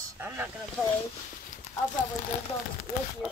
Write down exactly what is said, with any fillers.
I'm not gonna play. I'll probably go with you.